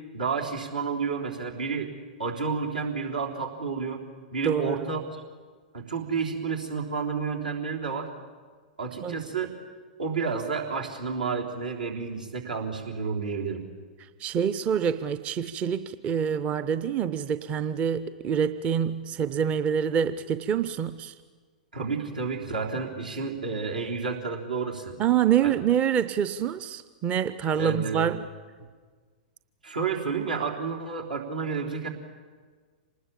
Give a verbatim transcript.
daha şişman oluyor mesela. Biri acı olurken biri daha tatlı oluyor. Biri Doğru. orta. Yani çok değişik böyle sınıflandırma yöntemleri de var. Açıkçası evet. o biraz da aşçının maharetine ve bilgisine kalmış bir durum diyebilirim. Şey soracaktım, çiftçilik e, var dedin ya, bizde kendi ürettiğin sebze meyveleri de tüketiyor musunuz? Tabii ki tabii ki zaten işin e, en güzel tarafı da orası. Aa, ne, ne üretiyorsunuz? Ne tarlanız var? E, şöyle söyleyeyim ya, aklına, aklına gelebilecek